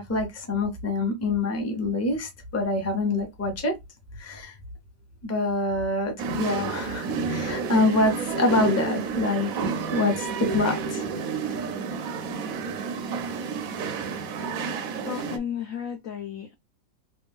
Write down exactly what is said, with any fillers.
have like some of them in my list, but I haven't like watched it. But yeah, uh, what's about that? Like, what's the plot? Well, in Hereditary,